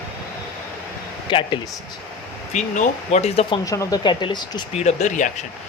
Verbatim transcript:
catalyst. We know what is the function of the catalyst: to speed up the reaction.